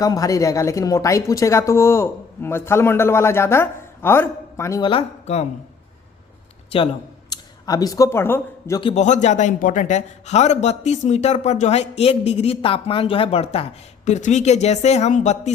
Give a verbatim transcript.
कम भारी रहेगा, लेकिन मोटाई पूछेगा तो वो स्थलमंडल वाला ज़्यादा और पानी वाला कम। चलो अब इसको पढ़ो जो कि बहुत ज़्यादा इंपॉर्टेंट है। हर बत्तीस मीटर पर जो है एक डिग्री तापमान जो है बढ़ता है। पृथ्वी के जैसे हम बत्तीस